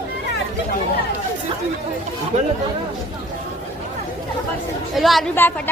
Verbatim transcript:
चलो आलू बैग